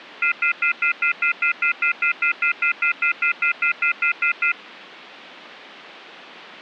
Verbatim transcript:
(no speech)